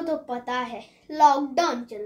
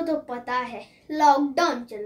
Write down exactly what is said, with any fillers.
तो पता है लॉकडाउन चल